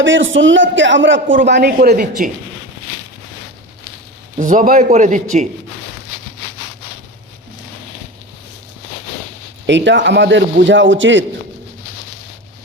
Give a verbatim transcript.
নবীর সুন্নতকে আমরা কুরবানি করে দিচ্ছি, জবাই করে দিচ্ছি। এইটা আমাদের বোঝা উচিত।